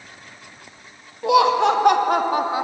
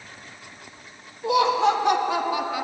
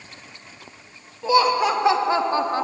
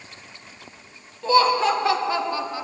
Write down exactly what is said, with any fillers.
(no speech)